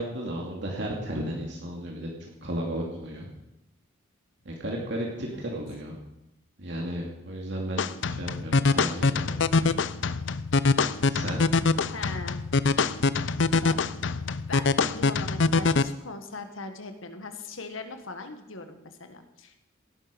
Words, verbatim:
yaptığı zaman orada her telden insan oluyor. Bir de çok kalabalık oluyor. E, garip garip tipler oluyor. Yani o yüzden ben şey yapmıyorum. Sen... Ben hiç konser tercih etmedim. Ha, şeylerine falan gidiyorum mesela.